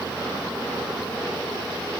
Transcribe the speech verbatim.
(no speech)